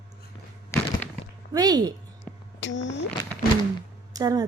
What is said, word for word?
వెయ్యి తర్వాత